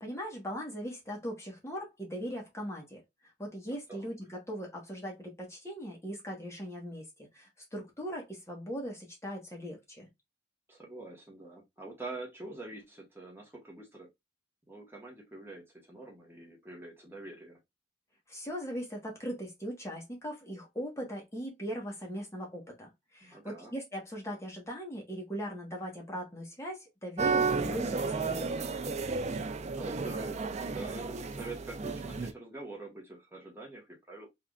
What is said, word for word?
Понимаешь, баланс зависит от общих норм и доверия в команде. Вот если люди готовы обсуждать предпочтения и искать решения вместе, структура и свобода сочетаются легче. Согласен, да. А вот а от чего зависит, э, насколько быстро в новой команде появляются эти нормы и появляется доверие? Все зависит от открытости участников, их опыта и первого совместного опыта. Вот Ага. если обсуждать ожидания и регулярно давать обратную связь, доверие становится быстрее. Ну да, это, наверное, как-то начать разговор об этих ожиданиях и правил.